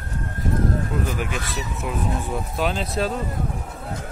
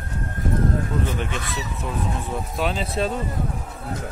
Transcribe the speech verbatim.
Burada da geçecek koruzumuz var. Daha neçədir bu?